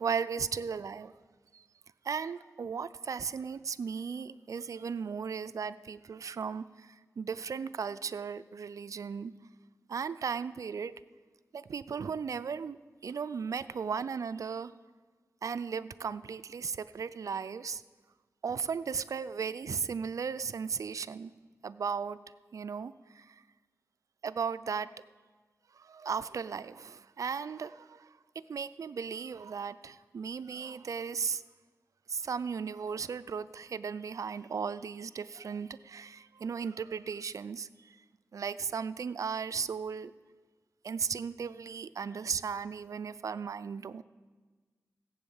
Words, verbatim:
while we're still alive. And what fascinates me is even more is that people from different culture, religion, and time period, like people who never, you know, met one another and lived completely separate lives, often describe very similar sensation about, you know, about that afterlife. And it make me believe that maybe there is some universal truth hidden behind all these different you know interpretations, like something our soul instinctively understand even if our mind don't.